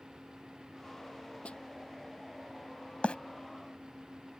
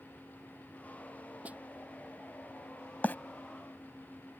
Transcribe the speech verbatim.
(no speech)